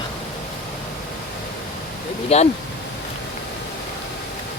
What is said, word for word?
Kaibigan,